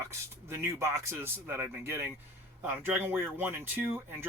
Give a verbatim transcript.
the new boxes that I've been getting. Um, Dragon Warrior one and two and